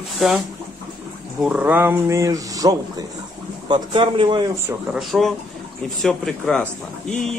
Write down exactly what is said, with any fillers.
гурами желтых. Подкармливаю, все хорошо и все прекрасно. И